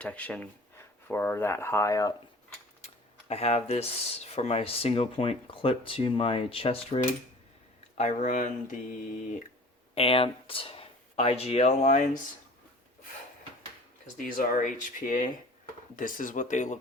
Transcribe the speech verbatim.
protection for that high up. I have this for my single point clip to my chest rig. I run the Amped I G L lines because these are H P A. This is what they look